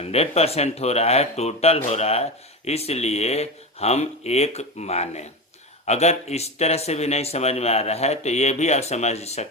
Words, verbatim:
Hundred percent हो रहा है, टोटल हो रहा है, इसलिए हम एक माने। अगर इस तरह से भी नहीं समझ में आ रहा है तो ये भी आप समझ सकते